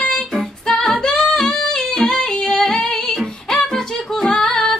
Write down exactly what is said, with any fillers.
Está bem, é particular.